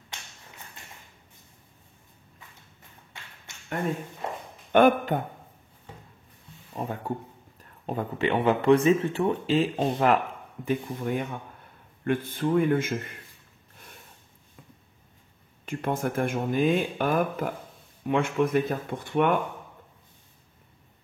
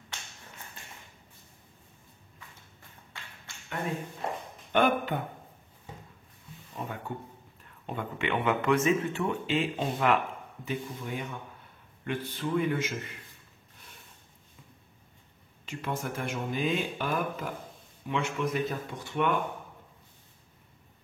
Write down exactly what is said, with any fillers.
Allez, hop, on va couper, on va couper, on va poser plutôt et on va découvrir le dessous et le jeu. Tu penses à ta journée, hop, moi je pose les cartes pour toi.